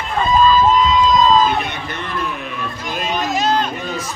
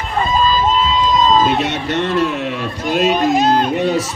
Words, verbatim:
He got down a Clayton Willis.